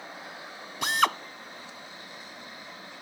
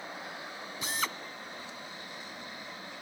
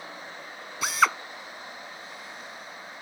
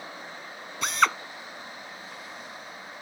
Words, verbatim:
(no speech)